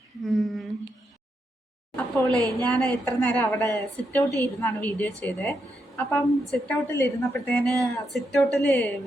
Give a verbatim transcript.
അപ്പോൾ ഞാൻ ഇത്ര നേരം അവിടെ സിറ്റ് ഔട്ടിൽ ഇരുന്നാണ് വീഡിയോ ചെയ്തത്. അപ്പം സിറ്റ് ഔട്ടിൽ ഇരുന്നപ്പോഴത്തേന് സിറ്റ് ഔട്ടിൽ